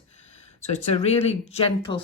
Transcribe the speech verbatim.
So it's a really gentle